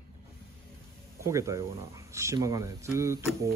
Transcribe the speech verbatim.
焦げたような島がねずーっとこう